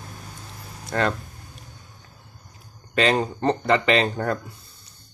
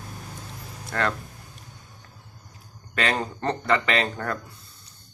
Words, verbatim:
นะครับแปลงดัดแปลงนะครับ